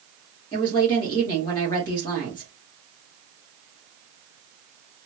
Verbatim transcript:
It was late in the evening when I read these lines.